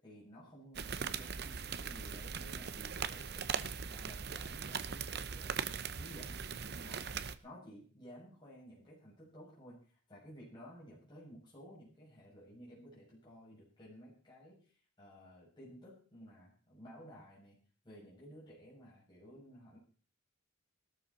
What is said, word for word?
thì nó không nó chỉ dám khoe những cái thành tích tốt thôi, và cái việc đó nó dẫn tới một số những cái hệ lụy như em có thể tự coi được trên mấy cái uh, tin tức mà báo đài này về những cái đứa trẻ mà kiểu